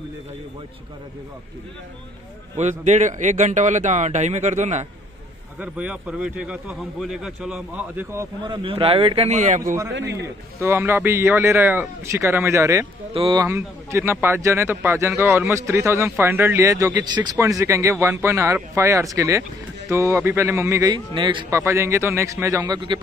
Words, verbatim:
मिलेगा ये व्हाइट शिकारा देगा आपके। वो डेढ़ एक घंटा वाला ढाई में कर दो ना। अगर भैया प्राइवेट है तो हम बोलेगा चलो हम आ, देखो आप हमारा प्राइवेट का नहीं है आपको नहीं है। तो हम लोग अभी ये वाले शिकारा में जा रहे हैं। तो हम कितना पाँच जन है तो पाँच जन का almost three thousand five hundred लिए जो कि सिक्स पॉइंट सीखेंगे वन पॉइंट फाइव आवर्स के लिए। तो अभी पहले मम्मी गई, नेक्स्ट पापा जाएंगे, तो नेक्स्ट मैं जाऊंगा क्योंकि